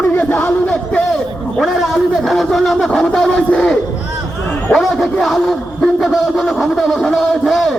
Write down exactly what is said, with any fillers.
আলু দেখতে ওনারা আলু দেখানোর জন্য আমরা ক্ষমতায় বসি, ওনাকে কি আলু চিন্তা করার জন্য ক্ষমতা বসানো হয়েছে?